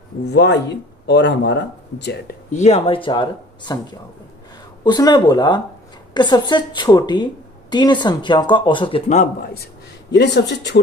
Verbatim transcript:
y और हमारा z, ये हमारी चार संख्या हो गई। उसने बोला कि सबसे छोटी तीन संख्याओं का औसत कितना, बाईस। यानी सबसे छोटी